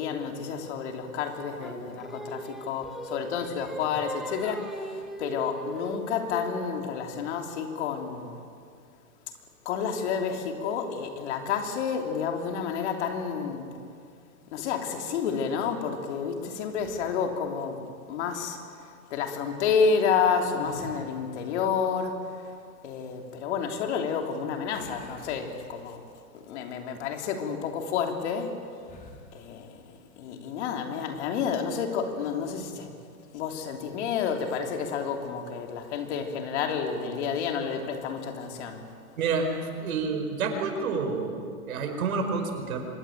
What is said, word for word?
noticias sobre los cárteles del de narcotráfico, sobre todo en Ciudad Juárez, etcétera, pero nunca tan relacionado así con, con la Ciudad de México, y en la calle, digamos, de una manera tan, no sé, accesible, ¿no? Porque, viste, siempre es algo como más de las fronteras o más en el interior, eh, pero bueno, yo lo leo como una amenaza, no sé, como, me, me, me parece como un poco fuerte. Y nada, me da, me da miedo, no sé, no, no sé si vos sentís miedo, te parece que es algo como que la gente en general del día a día no le presta mucha atención. Mira, ya cuando, ¿cómo lo puedo explicar?